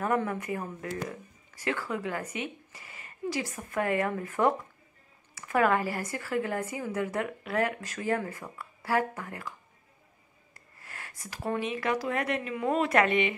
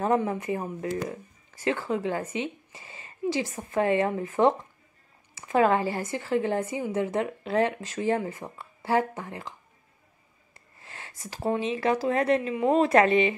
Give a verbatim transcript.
نرمم فيهم بالسكر غلاسي. نجيب صفايه من الفوق نفرغ عليها سكر غلاسي وندردر غير بشويه من الفوق بهذه الطريقه. صدقوني الكاطو هذا نموت عليه.